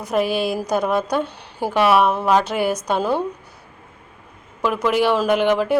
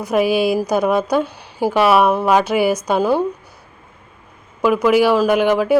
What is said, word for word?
Fry అయిన తర్వాత ఇంకా వాటర్ వేస్తాను. పొడి పొడిగా ఉండాలి కాబట్టి